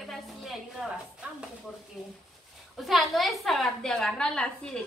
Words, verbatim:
Así ayuda bastante porque, o sea, no es de agarrarla así de